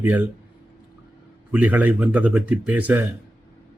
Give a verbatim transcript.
புலிகளை வென்றது பற்றி பேச